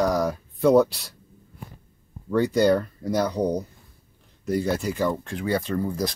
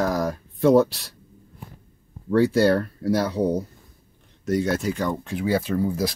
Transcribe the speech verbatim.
uh, Phillips right there in that hole that you got to take out, because we have to remove this